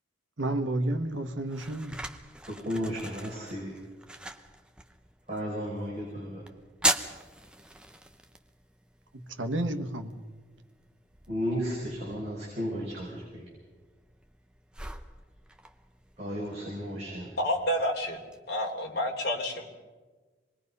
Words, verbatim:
من باگم یا حسین روشن؟ حسین روشن هستی؟ فرزان باگه داره. چالنج میخوام. نیستش الان از کی باید چالنج بگیم؟ آقای حسین روشن. آه ببخشید من چالش